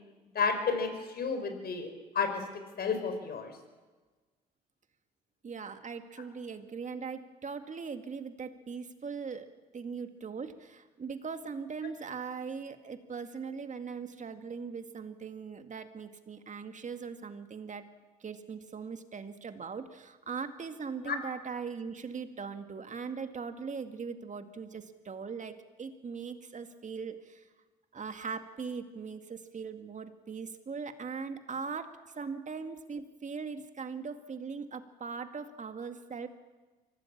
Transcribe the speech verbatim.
that connects you with the artistic self of yours. Yeah, I truly agree, and I totally agree with that peaceful thing you told. Because sometimes I eh, personally, when I'm struggling with something that makes me anxious or something that gets me so much tensed about, art is something that I usually turn to. And I totally agree with what you just told. Like, it makes us feel uh, happy, it makes us feel more peaceful. And art, sometimes we feel it's kind of filling a part of ourselves